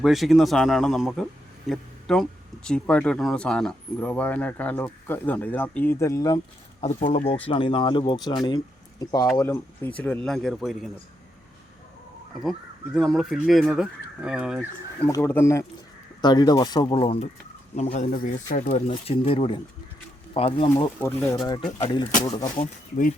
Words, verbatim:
ഉപേക്ഷിക്കുന്ന സാധനമാണ് നമുക്ക് ഏറ്റവും ചീപ്പായിട്ട് കിട്ടുന്ന ഒരു സാധനം. ഗ്രോ ബാഗിനേക്കാളൊക്കെ ഇതുണ്ട്. ഇതിനകത്ത് ഇതെല്ലാം അതിപ്പോൾ ഉള്ള ബോക്സിലാണ്, ഈ നാല് ബോക്സിലാണ് ഈ പാവലും പീച്ചിലും എല്ലാം കയറി പോയിരിക്കുന്നത്. അപ്പം ഇത് നമ്മൾ ഫില്ല് ചെയ്യുന്നത് നമുക്കിവിടെ തന്നെ തടിയുടെ വർഷോപ്പുള്ളതുകൊണ്ട് നമുക്കതിൻ്റെ വേസ്റ്റായിട്ട് വരുന്ന ചിന്തേരൂടെയാണ്. അപ്പോൾ അത് നമ്മൾ ഒരു ലെയറായിട്ട് അടിയിലിട്ട് കൊടുക്കും. അപ്പം വെയിറ്റ്